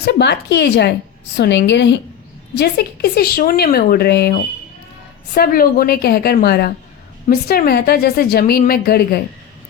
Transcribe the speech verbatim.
से बात किए जाए, सुनेंगे नहीं, जैसे कि किसी शून्य में उड़ रहे हो। सब लोगों ने कहकर मारा। मिस्टर मेहता जैसे जमीन में गड़ गए।